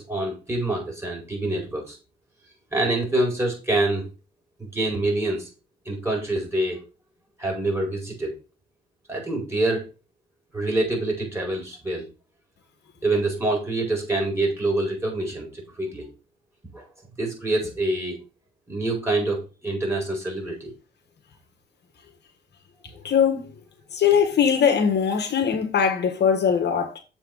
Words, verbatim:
on field markets and T V networks. And influencers can gain millions in countries they have never visited. I think their relatability travels well. Even the small creators can get global recognition pretty quickly. This creates a new kind of international celebrity. True. Still, I feel the emotional impact differs a lot.